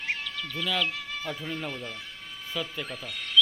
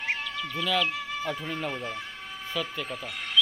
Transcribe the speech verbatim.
जुन्या आठवणींना उजाळा, सत्य कथा.